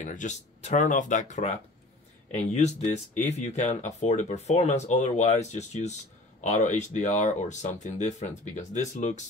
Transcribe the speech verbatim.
Just turn off that crap and use this if you can afford the performance. Otherwise, just use auto H D R or something different, because this looks